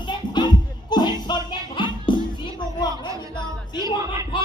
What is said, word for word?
แบงค์พันกูเห็นสดแบงค์พันสีม่วงแล้วสีม่วงมันพอ